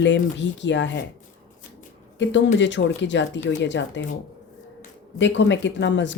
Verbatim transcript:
Blame भी किया है कि तुम मुझे छोड़ के जाती हो या जाते हो। देखो मैं कितना मजलूम